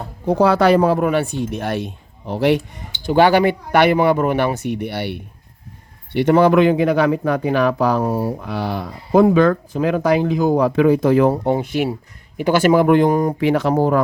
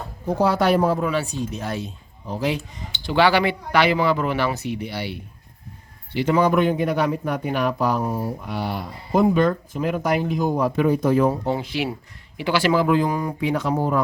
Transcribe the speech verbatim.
kukuha tayo mga bro ng C D I. Okay? So gagamit tayo mga bro ng C D I. So ito mga bro yung ginagamit natin na pang uh, convert. So meron tayong Lihua pero ito yung Ongshin. Ito kasi mga bro yung pinakamurang